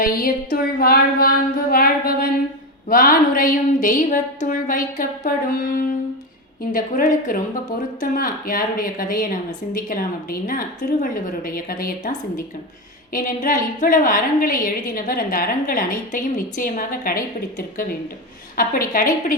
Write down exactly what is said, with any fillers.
வையத்துள் வாழ்வாங்கு வாழ்பவன் வானுரையும் தெய்வத்துள் வைக்கப்படும். இந்த குறளுக்கு ரொம்ப பொருத்தமாக யாருடைய கதையை நாம் சிந்திக்கலாம் அப்படின்னா திருவள்ளுவருடைய கதையைத்தான் சிந்திக்கணும். ஏனென்றால் இவ்வளவு அறங்களை எழுதினவர் அந்த அறங்கள் அனைத்தையும் நிச்சயமாக கடைபிடித்திருக்க வேண்டும். அப்படி கடைபிடி